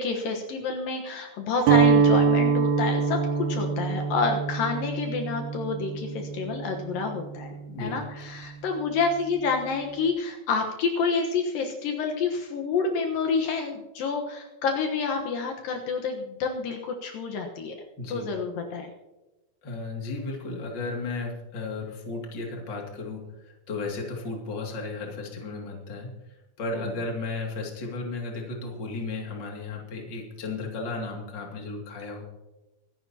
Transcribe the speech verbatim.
देखिए फेस्टिवल में बहुत सारा एंजॉयमेंट होता है, सब कुछ होता है और खाने के बिना तो देखिए फेस्टिवल अधूरा होता है, है जी। ना? तो मुझे आपसे ये जानना है कि आपकी कोई ऐसी फेस्टिवल की फूड मेमोरी है जो कभी भी आप याद करते हो तो एकदम दिल को छू जाती है? तो जी। ज़रूर बताएं। अ, जी, बिल्कुल, अगर मैं अ, फूड की अगर बात करूँ, तो वैसे तो फूड बहुत सारे हर फेस्टिवल में बनता है। पर अगर हम्म। मैं फेस्टिवल में अगर देखूँ तो होली में हमारे यहाँ पे एक चंद्रकला नाम का आपने ज़रूर खाया हो।